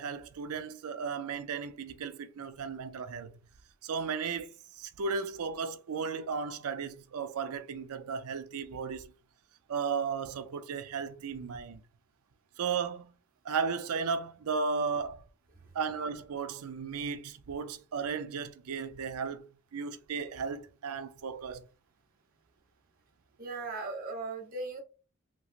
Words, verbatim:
help students uh, maintaining physical fitness and mental health. So many f- students focus only on studies, uh, forgetting that the healthy body uh, supports a healthy mind. So, have you signed up the annual sports meet? Sports aren't just games; they help you stay healthy and focused. Yeah, uh, the youth